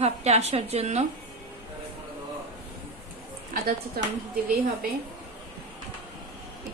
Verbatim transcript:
ভাবটা আসার জন্য আধা চা চামচ দিলেই হবে।